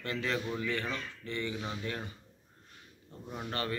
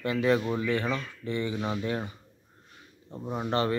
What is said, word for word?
ਪੈਂਦੇ ਆ ਗੋਲੇ, ਹੈ ਨਾ, ਡੇਗ ਨਾ ਦੇਣ। ਬਰਾਂਡਾ ਵੇ